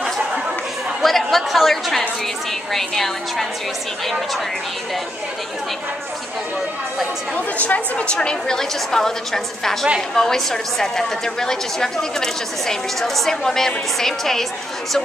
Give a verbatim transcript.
What what color trends are you seeing right now, and trends are you seeing in maternity that, that you think people will like to know? Well, the trends in maternity really just follow the trends in fashion. Right. I've always sort of said that, that they're really just, you have to think of it as just the same. You're still the same woman with the same taste. So